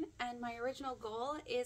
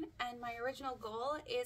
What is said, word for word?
And my original goal is